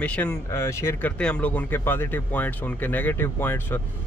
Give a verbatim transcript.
mission share करते हैं हम लोग, उनके पॉजिटिव पॉइंट्स, उनके नेगेटिव पॉइंट्स,